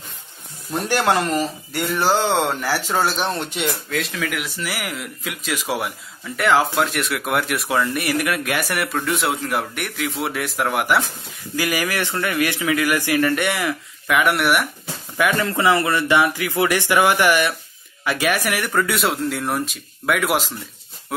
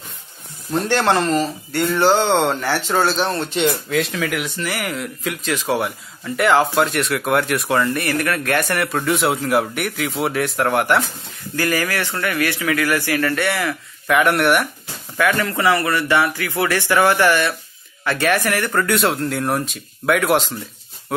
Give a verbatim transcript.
ముందే మనము దీనిలో న్యాచురల్గా వచ్చే వేస్ట్ మెటీరియల్స్ని ఫిల్ చేసుకోవాలి. అంటే హాఫ్ అవర్ చేసుకో ఎక్కువ అవర్ చేసుకోవాలండి. ఎందుకంటే గ్యాస్ అనేది ప్రొడ్యూస్ అవుతుంది కాబట్టి త్రీ ఫోర్ డేస్ తర్వాత దీనిలో ఏమి వేసుకుంటే వేస్ట్ మెటీరియల్స్ ఏంటంటే ప్యాడ్ ఉంది కదా, ప్యాడ్ నింపుకున్నాం అనుకోండి, దాని త్రీ ఫోర్ డేస్ తర్వాత ఆ గ్యాస్ అనేది ప్రొడ్యూస్ అవుతుంది, దీనిలోంచి బయటకు వస్తుంది.